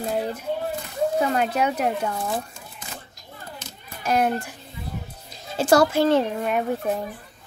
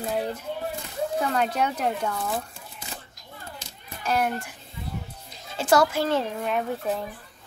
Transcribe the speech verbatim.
made for my JoJo doll, and it's all painted and everything.